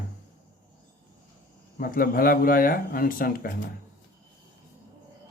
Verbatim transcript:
मतलब भला बुरा या अंट संट कहना।